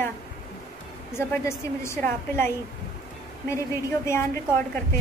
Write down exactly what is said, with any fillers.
ज़बरदस्ती मुझे शराब पिलाई, मेरी वीडियो बयान रिकॉर्ड करते